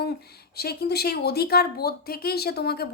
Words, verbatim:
সেই কিন্তু সেই অধিকার বোধ থেকেই সে তোমাকে